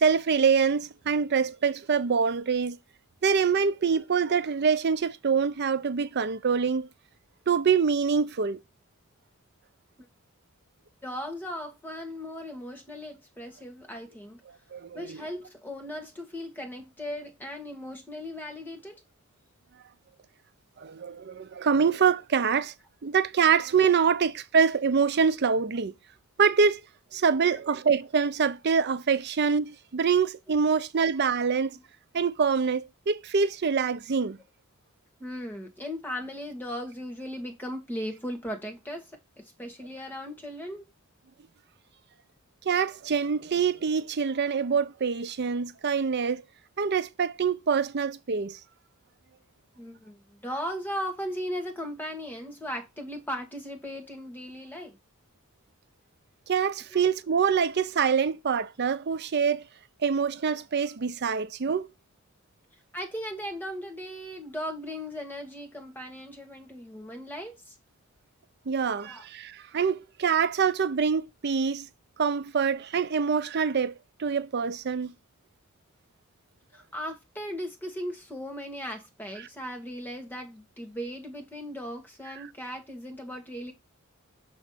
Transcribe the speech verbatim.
self reliance, and respect for boundaries. They remind people that relationships don't have to be controlling to be meaningful. Dogs are often more emotionally expressive, I think, which helps owners to feel connected and emotionally validated. Coming for cats, that cats may not express emotions loudly, but this subtle affection, subtle affection brings emotional balance and calmness. It feels relaxing. Hmm. In families, dogs usually become playful protectors, especially around children. Cats gently teach children about patience, kindness, and respecting personal space. Hmm. Dogs are often seen as a companions who actively participate in daily life. Cats feels more like a silent partner who shared emotional space besides you. I think at the end of the day, dog brings energy, companionship into human lives. Yeah. And cats also bring peace, comfort, and emotional depth to a person. After discussing so many aspects, I have realized that debate between dogs and cat isn't about really